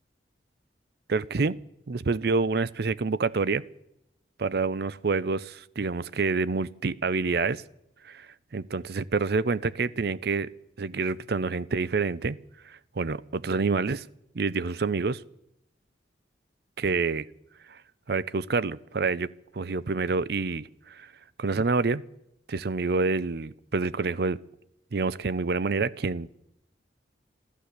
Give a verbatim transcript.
Creo que sí. Después vio una especie de convocatoria para unos juegos, digamos que de multi habilidades. Entonces el perro se dio cuenta que tenían que seguir reclutando gente diferente, bueno, otros animales, y les dijo a sus amigos que había que buscarlo. Para ello cogió primero y con la zanahoria, se hizo amigo del, pues, del conejo, digamos que de muy buena manera, quien